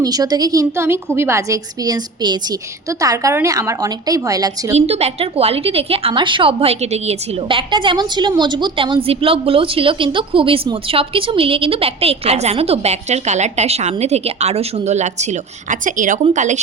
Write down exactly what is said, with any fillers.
মিশো থেকে কিন্তু আমি খুবই বাজে এক্সপিরিয়েন্স পেয়েছি, তো তার কারণে আমার অনেকটাই ভয় লাগছিল। কিন্তু ব্যাগটার কোয়ালিটি দেখে আমার সব ভয় কেটে গিয়েছিল। ব্যাগটা যেমন ছিল মজবুত তেমন জিপলকগুলোও ছিল কিন্তু খুবই স্মুথ, সব কিছু মিলিয়ে কিন্তু ব্যাগটা একটু। আর জানো তো ব্যাগটার কালারটা সামনে থেকে আরও সুন্দর লাগছিল। আচ্ছা, এরকম কালেকশন